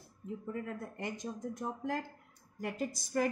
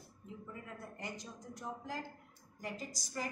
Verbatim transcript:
You put it at the edge of the droplet, let it spread